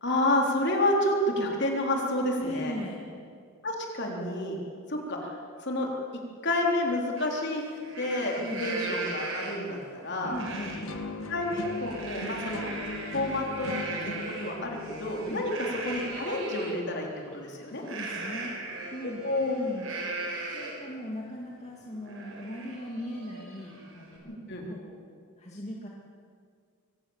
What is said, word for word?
ああ、それはちょっと逆転の発想ですね。確かに、そっか、そのいっかいめ難しくて不現象があるんだったら、いっかいめ以降も、ま、そのフォーマットだったりってことはあるけど、何かそこにチャレンジを入れたらいいってことですよね？そうですね。で、うん。それでもなかなかその終わりが見えない、あの、うん。始めか